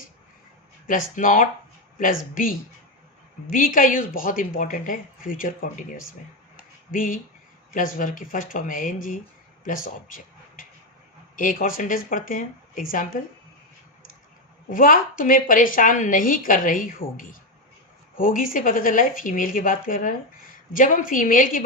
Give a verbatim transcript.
Plus not plus B, B का use बहुत important है फ्यूचर कॉन्टिन्यूस में। बी प्लस वर्ब की फर्स्ट फॉर्म है एन जी प्लस ऑब्जेक्ट। एक और सेंटेंस पढ़ते हैं, एग्जाम्पल, वह तुम्हें परेशान नहीं कर रही होगी। होगी से पता चला है फीमेल की बात कर रहा है। जब हम फीमेल की